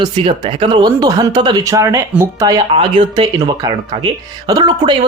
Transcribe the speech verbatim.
ಸಿಗುತ್ತೆ. ಯಾಕಂದ್ರೆ ಒಂದು ಹಂತದ ವಿಚಾರಣೆ ಮುಕ್ತಾಯ ಆಗಿರುತ್ತೆ ಎನ್ನುವ ಕಾರಣಕ್ಕಾಗಿ ಅದರಲ್ಲೂ ಕೂಡ